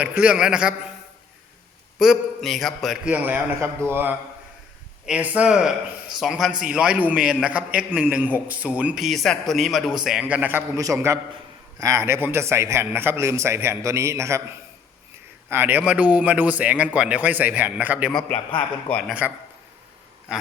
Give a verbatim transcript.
เปิดเครื่องแล้วนะครับปึ๊บนี่ครับเปิดเครื่องแล้วนะครับตัว Acer สองพันสี่ร้อย ลูเมนนะครับ เอ็กซ์ หนึ่งหนึ่งหกศูนย์ พี แซด ตัวนี้มาดูแสงกันนะครับคุณผู้ชมครับอ่าเดี๋ยวผมจะใส่แผ่นนะครับลืมใส่แผ่นตัวนี้นะครับอ่าเดี๋ยวมาดูมาดูแสงกันก่อนเดี๋ยวค่อยใส่แผ่นนะครับเดี๋ยวมาปรับภาพกันก่อนนะครับ